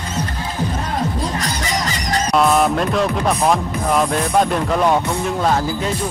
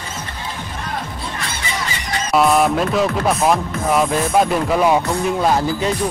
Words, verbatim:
À, mến thưa quý bà con, à, về bãi biển Cửa Lò không những là những cái du